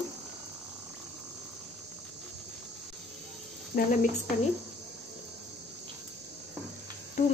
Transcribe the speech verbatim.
நல்லா மிக்ஸ் பண்ணி